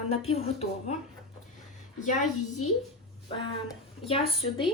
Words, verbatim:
напівготова. Я її, я сюди